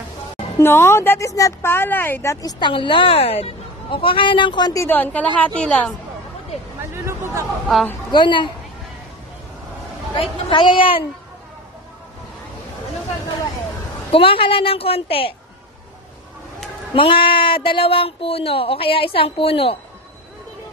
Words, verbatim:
No, that is not palay. That is tanglad. O, kuha kaya ng konti doon. Kalahati lang. Malulubog ako. Ah, go na. Kaya yan. Anong gagawin? Kumain ka lang ng konti. Mga dalawang puno o kaya isang puno.